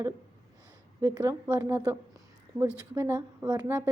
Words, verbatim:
విక్రమ్ వర్ణతో. ముడుచుకుపోయిన వర్ణ